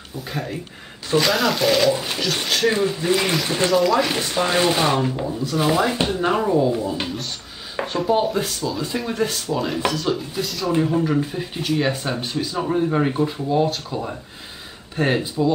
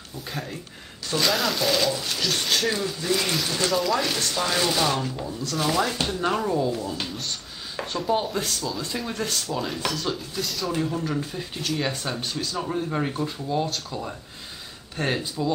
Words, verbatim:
Okay, so then I bought just two of these because I like the spiral bound ones and I like the narrow ones. So I bought this one. The thing with this one is, is look, this is only one hundred and fifty G S M, so it's not really very good for watercolour paints. But